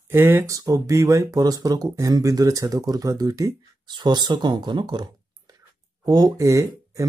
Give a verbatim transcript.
x और B Y परस्पर को एम बिंदु रे छेद करुवा दुईटी स्पर्शक अंकन कर ओ ए एम